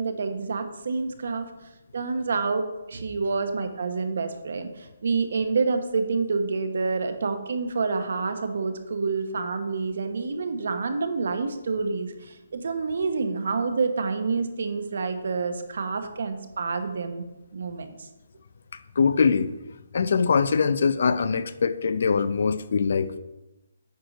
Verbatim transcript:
that exact same scarf. Turns out she was my cousin best friend. We ended up sitting together, talking for a hours about school, families, and even random life stories. It's amazing how the tiniest things like a scarf can spark them moments. Totally. And some coincidences are unexpected, they almost feel like